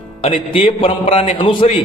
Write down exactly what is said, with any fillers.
અને તે પરંપરાને અનુસરી